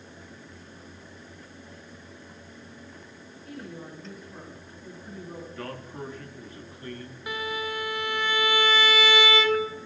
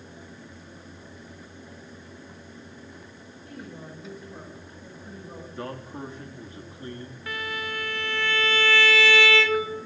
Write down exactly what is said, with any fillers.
John Pershing was a clean